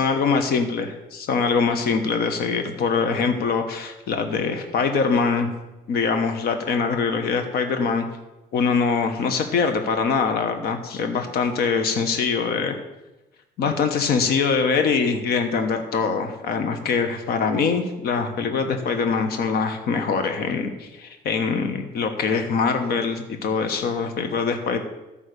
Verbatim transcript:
algo más simple, son algo más simple de seguir. Por ejemplo, las de Spider-Man, digamos, la, en la trilogía de Spider-Man, uno no, no se pierde para nada, la verdad. Es bastante sencillo de, bastante sencillo de ver y, y de entender todo. Además que para mí las películas de Spider-Man son las mejores en, en lo que es Marvel y todo eso. Las películas de Spider-Man